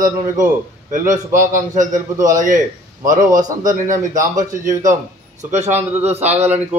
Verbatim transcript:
మీకు పెళ్లి శుభాకాంక్షలు తెలుపుతూ అలాగే మరో వసంతం నిన్న మీ దాంపత్య జీవితం సుఖశాంతులతో సాగాలని